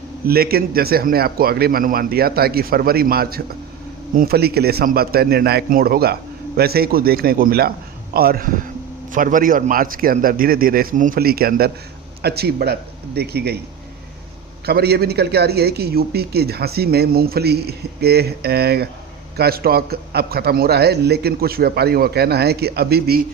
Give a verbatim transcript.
लेकिन जैसे हमने आपको अग्रिम अनुमान दिया था कि फरवरी मार्च मूंगफली के लिए संभवतः निर्णायक मोड़ होगा, वैसे ही कुछ देखने को मिला और फरवरी और मार्च के अंदर धीरे धीरे इस मूंगफली के अंदर अच्छी बढ़त देखी गई। खबर ये भी निकल के आ रही है कि यूपी के झांसी में मूंगफली के ए, का स्टॉक अब ख़त्म हो रहा है, लेकिन कुछ व्यापारियों का कहना है कि अभी भी